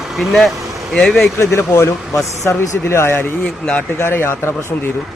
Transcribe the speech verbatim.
പിന്നെ ഏത് വെഹിക്കിൾ ഇതിൽ പോലും ബസ് സർവീസ് ഇതിൽ ആയാൽ ഈ നാട്ടുകാരെ യാത്രാ പ്രശ്നം തീരും.